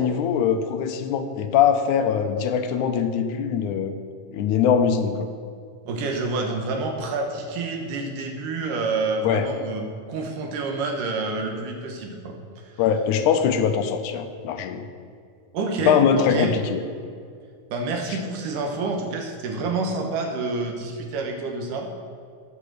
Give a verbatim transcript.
niveau euh, progressivement et pas faire euh, directement dès le début une, une énorme usine, quoi. Ok, je vois. Donc vraiment pratiquer dès le début, euh, Ouais, vraiment me confronter au mode euh, le plus vite possible, quoi. ouais. Et je pense que tu vas t'en sortir largement. Ok, C'est pas un mode très ok. compliqué. Ben, merci pour ces infos. En tout cas, c'était vraiment sympa de discuter avec toi de ça.